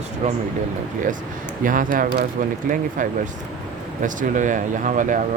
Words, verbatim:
Straw medial nucleus. यहाँ से आपके पास वो निकलेंगे फाइबर्स वेस्टिबुलर, यहाँ वाले